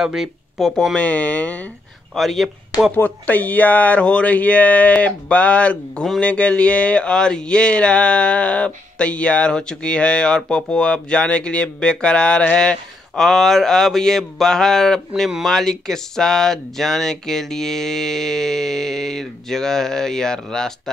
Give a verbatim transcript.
अभी पोपो में, और ये पोपो तैयार हो रही है बाहर घूमने के लिए, और ये रहा तैयार हो चुकी है और पोपो अब जाने के लिए बेकरार है और अब ये बाहर अपने मालिक के साथ जाने के लिए जगह है या रास्ता